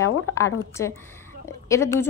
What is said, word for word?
দেওর আর হচ্ছে এরা দুজন